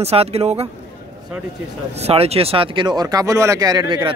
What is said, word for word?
सात किलो होगा, साढ़े छः सात साढ़े छः सात किलो। और काबुल वाला क्या रेट बिक रहा है?